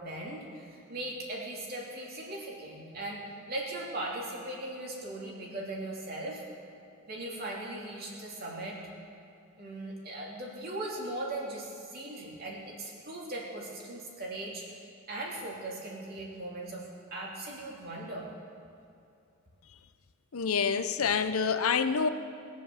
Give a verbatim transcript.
bend make every step feel significant and like you're participating in a story bigger than yourself. When you finally reach the summit, mm, uh, the view is more than just scenery, and it's proof that persistence, courage, and focus can create moments of absolute wonder. Yes, and uh, I know.